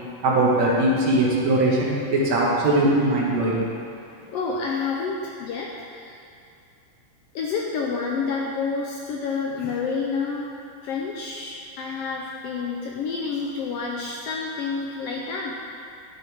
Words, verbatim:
about the deep sea exploration. It's absolutely mind blowing. Oh, I haven't yet. Is it the one that goes to the Mariana Trench? I have been meaning to watch something like that.